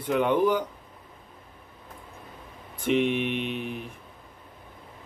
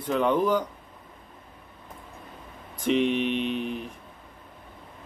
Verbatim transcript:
De la duda, si